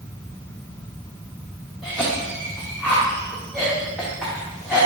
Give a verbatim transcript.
(no speech)